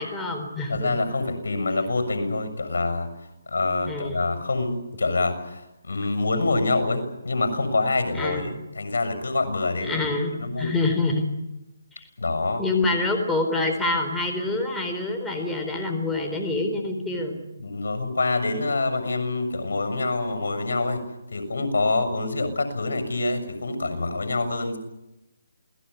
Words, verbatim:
phải không? Thật ra là không phải tìm mà là vô tình thôi, kiểu là, ờ, kiểu À. là, không kiểu là, ừm, muốn ngồi nhậu ấy, nhưng mà không có ai để ngồi À. ấy, thành ra là cứ gọi bừa đến À. thôi, nó vui. Đó. Nhưng mà rốt cuộc rồi sao? Hai đứa hai đứa là giờ đã làm huề, đã hiểu nhau chưa? Rồi hôm qua đến, ơ, bọn em, kiểu, ngồi với nhau ngồi với nhau ấy, thì cũng có uống rượu các thứ này kia ấy, thì cũng cởi mở với nhau hơn.